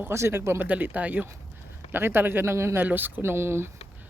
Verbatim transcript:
Kasi nagmamadali tayo. Laki talaga ng nalos ko nung